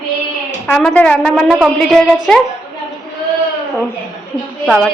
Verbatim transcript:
আমাদের রান্না বান্না কমপ্লিট হয়ে গেছে। বাবা